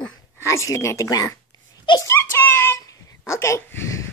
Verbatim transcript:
I was looking at the ground. It's your turn! Okay.